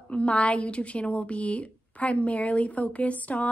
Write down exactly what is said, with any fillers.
my YouTube channel will be primarily focused on